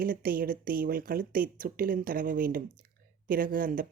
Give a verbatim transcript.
தைலத்தை எடுத்து இவள் கழுத்தை சுற்றிலும் தடவ வேண்டும். பிறகு அந்த